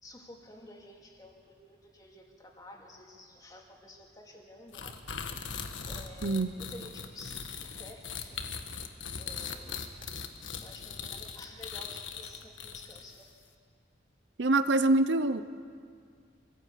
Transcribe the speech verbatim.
sufocando a gente, que é o do dia a dia do trabalho, às vezes a gente tá com a pessoa que tá chegando, né? É, hum. Muita gente quer, eu acho que não é nada legal de fazer esse descanso, né? E uma coisa muito